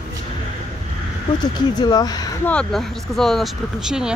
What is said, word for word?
Вот такие дела. Ладно, рассказала наши приключения.